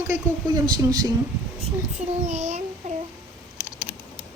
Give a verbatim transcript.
Kay Coco yung sing-sing. Sing-sing na yan pala.